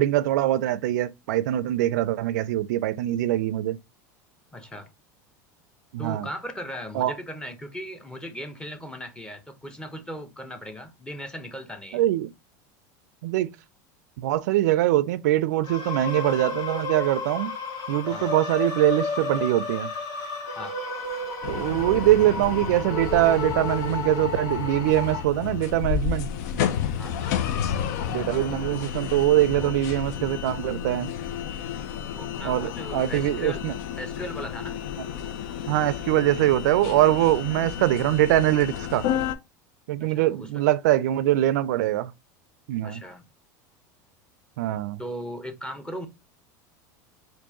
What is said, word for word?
Coding का थोड़ा बहुत रहता ही है। पाइथन वाइथन देख रहा था मैं कैसी होती है, पाइथन इजी लगी मुझे। अच्छा तो हाँ कहाँ पर कर रहा है? मुझे और भी करना है क्योंकि मुझे गेम खेलने को मना किया है, तो कुछ ना कुछ तो करना पड़ेगा, दिन ऐसा निकलता नहीं है। अरे देख, बहुत सारी जगह होती हैं, पेड कोर्सेज तो महंगे पड़ जाते हैं, तो मैं क्या करता हूँ यूट्यूब पे हाँ बहुत सारी प्लेलिस्ट पे पड़ी होती हैं, हाँ तो वही देख लेता हूँ कि कैसे डेटा डेटा मैनेजमेंट कैसे होता है, डीबीएमएस होता है ना, data management, database management system, तो वो देख लेता हूँ डीबीएमएस कैसे काम करता है। हाँ और कुछ आर्टिफिशियल एसक्यूएल उसमें एसक्यूएल वाला था ना? हाँ एसक्यूएल जैसा ही होता है वो। और वो मैं इसका देख रहा हूँ डेटा एनालिटिक्स का, क्योंकि अच्छा मुझे उसमें लगता है कि मुझे लेना पड़ेगा। हाँ अच्छा हाँ तो एक काम करूँ,